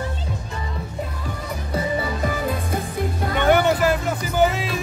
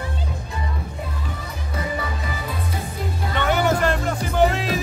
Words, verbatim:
Nos vemos en el próximo vídeo.